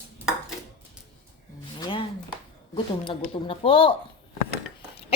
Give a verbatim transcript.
Ayan. Gutom na gutom na po.